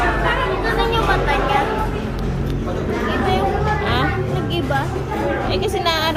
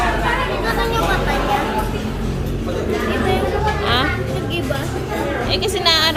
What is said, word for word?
Nasaan yung mata niya? Ah? Nag-iba? Eh kasi na